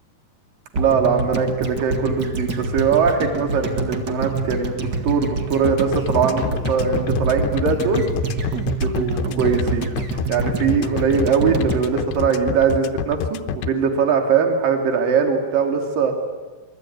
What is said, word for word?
لا لا، عندنا كده كده كله جديد، بس هو واحد مثلا في الامتحانات كان الدكتور دكتورة لسه طالعين اللي طالعين جداد دول بيبقوا كويسين. يعني في قليل قوي اللي بيبقى لسه طالع جديد عايز يثبت نفسه، وفي اللي طالع فاهم حابب العيال وبتاع ولسه